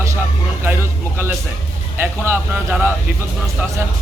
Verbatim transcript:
আশা পূরণকারী মোকাল্লেসে এখনও আপনারা যারা বিপদগ্রস্ত আছেন